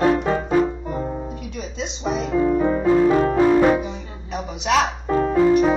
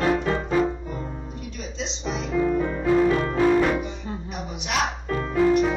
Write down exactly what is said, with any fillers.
You can do it this way, going elbows out.